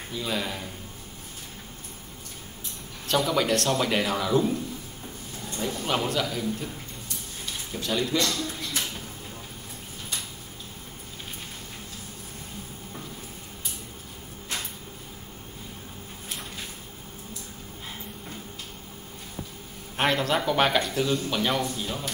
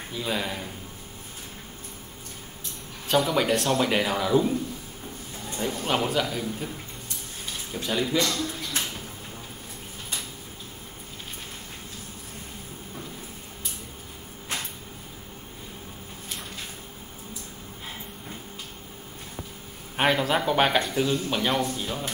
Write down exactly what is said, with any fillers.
Nhưng mà trong các bệnh đề sau, bệnh đề nào là đúng, đấy cũng là một dạng hình thức kiểm tra lý thuyết. Hai tam giác có ba cạnh tương ứng bằng nhau thì đó là